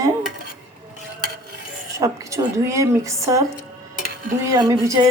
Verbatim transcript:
সব কিছু ধুয়ে মিক্সার ধুয়ে আমি ভিজাই